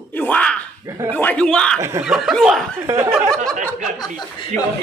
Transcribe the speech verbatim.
Iwa! Iwa! Iwa! Iwa!